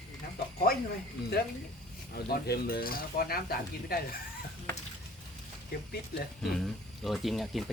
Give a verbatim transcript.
น้ำตกคอยหน่อยเติมนี้เอาเค็มเลยพอน้ำสามกินไม่ได้เลยเค็มปิดเลยโอ้จริงอะกิน